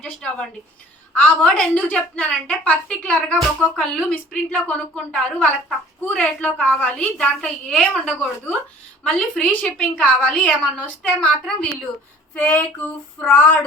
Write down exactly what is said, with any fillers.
Adjust అవ్వండి. ఆ word ఎందుకు చెప్తున్నానంటే పర్టికులర్గా ఒక్కొక్కళ్ళు మిస్ప్రింట్లో కొనుక్కుంటారు, వాళ్ళకి తక్కువ రేట్లో కావాలి, దాంట్లో ఏం ఉండకూడదు, మళ్ళీ ఫ్రీ షిప్పింగ్ కావాలి, ఏమన్నా వస్తే మాత్రం వీళ్ళు ఫేక్ ఫ్రాడ్